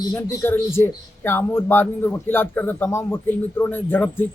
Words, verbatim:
વિનંતી કરેલી છે કે આમોદ બારની અંદર વકીલાત કરતા તમામ વકીલ મિત્રોને ઝડપથી